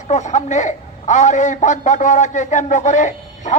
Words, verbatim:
সামনে আর এই ভাগ বাটোয়ারাকে কেন্দ্র করে